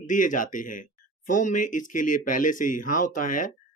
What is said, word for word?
दिए जाते हैं। फॉर्म में इसके लिए पहले से ही हाँ होता है,